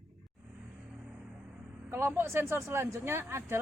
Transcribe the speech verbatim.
Kelompok sensor selanjutnya adalah